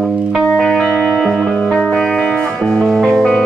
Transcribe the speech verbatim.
(no speech)